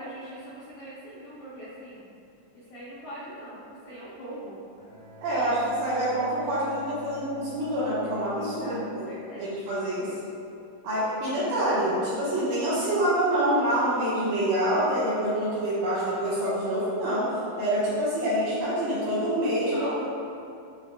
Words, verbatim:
A justiça você ganha sempre, porque assim, isso aí não pode não, isso aí é um roubo. É, eu acho que isso aí é o próprio código da defesa do consumidor, né? Que é um absurdo Com a gente certeza. fazer isso. Aí, e detalhe, tipo assim, tem oscilado não, normalmente bem alta, e depois muito bem baixo, depois sobe de novo, não. Era tipo assim, era em escadinha, todo mês, Só